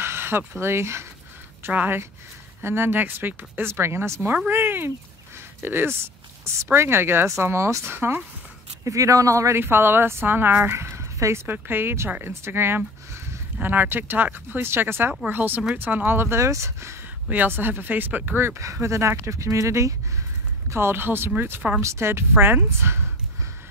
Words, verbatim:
hopefully dry. And then next week is bringing us more rain. It is spring, I guess, almost, huh? If you don't already follow us on our Facebook page, our Instagram, and our TikTok, please check us out. We're Wholesome Roots on all of those. We also have a Facebook group with an active community called Wholesome Roots Farmstead Friends.